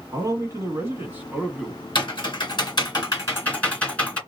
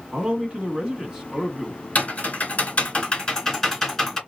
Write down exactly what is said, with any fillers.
Follow me to the residence, all of you.